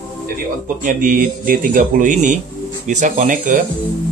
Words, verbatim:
Jadi outputnya di D tiga puluh ini bisa connect ke